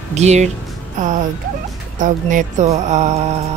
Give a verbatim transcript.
gear, uh, tawag nito, uh,